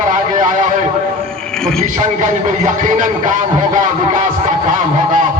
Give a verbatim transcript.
आगे आया है तो किशनगंज में यकीनन काम होगा, विकास का काम होगा।